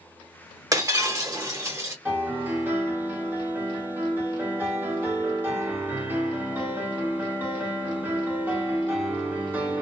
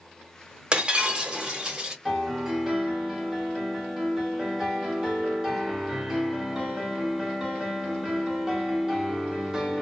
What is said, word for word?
(no speech)